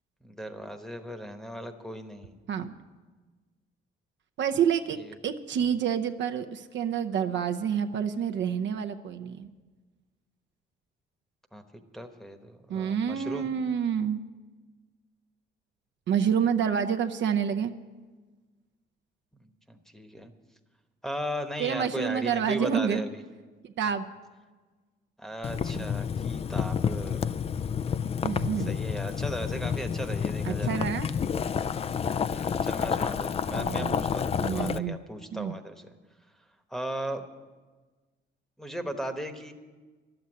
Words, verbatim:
दरवाजे पर रहने वाला कोई नहीं। हाँ, वो ऐसी लाइक एक ये एक चीज है जिस पर उसके अंदर दरवाजे हैं पर उसमें रहने वाला कोई नहीं है। काफी टफ है तो मशरूम। हम्म। मशरूम में दरवाजे कब से आने लगे? अच्छा ठीक है। आ, नहीं ये यार कोई मशरूम में आइडिया नहीं, तू ही दरवाजे बता होंगे। दे अभी। किताब। अच्छा किताब। सही है यार, अच्छा था वैसे, काफी अच्छा था ये देखा जाए अच्छा था तो। ना? चल मैं सुनाता हूँ, मैं मैं पूछता हूँ, सुनाता क्या पूछता हूँ मैं तेरे से। आ, मुझे बता दे कि